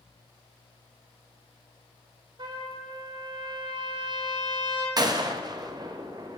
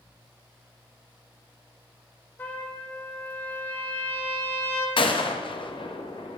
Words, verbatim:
(no speech)